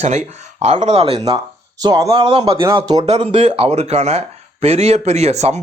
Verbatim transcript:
பிரச்சனை அல்றதாலையும் தான். ஸோ அதனால தான் பார்த்தீங்கன்னா தொடர்ந்து அவருக்கான பெரிய பெரிய சம்ப